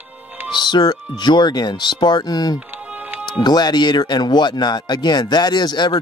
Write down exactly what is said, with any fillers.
Sir Jorgen, Spartan, Gladiator, and whatnot. Again, that is Ever